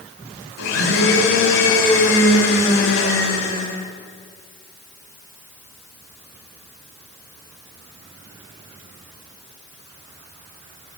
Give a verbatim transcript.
(no speech)